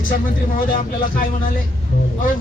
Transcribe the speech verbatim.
शिक्षण मंत्री महोदय आपल्याला काय म्हणाले,